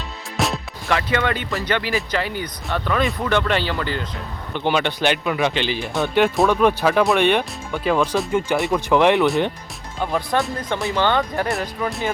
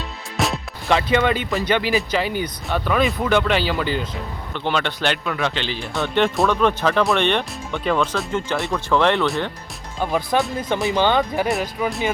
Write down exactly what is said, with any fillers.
કાઠિયાવાડી, પંજાબી ને ચાઇનીઝ આ ત્રણેય ફૂડ આપણે અહીંયા મળી રહેશે. લોકો માટે સ્લાઇડ પણ રાખેલી છે. અત્યારે થોડા થોડા છાંટા પડે છે, બાકી વરસાદ જો ચારેકોર છવાયેલો છે. આ વરસાદની સમયમાં જ્યારે રેસ્ટોરન્ટની